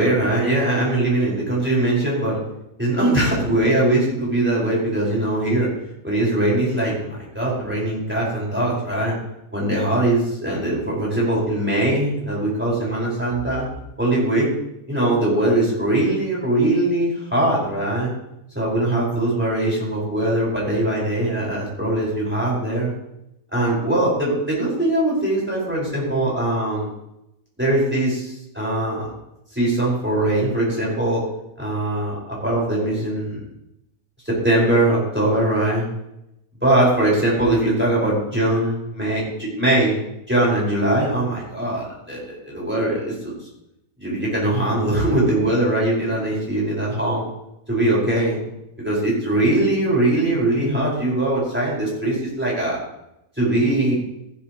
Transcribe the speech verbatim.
Right? Yeah, I'm living in the country you mentioned, but it's not that way. I wish it could be that way because you know here when it's raining, it's like oh my God, raining cats and dogs, right? When the holidays, and the, for, for example, in May that we call Semana Santa, Holy Week, you know the weather is really, really hot, right? So we don't have those variations of weather by day by day uh, as probably as you have there. And well, the, the good thing about this is that, for example, um, there is this uh, season for rain. For example, uh, a part of them is in September, October, right? But for example, if you talk about June, May, Ju- May, June, and July, oh my God, the, the, the weather is just, you, you cannot handle with the weather, right? You need an A C, you need a home to be okay because it's really, really, really hot. You go outside, the streets is like a to be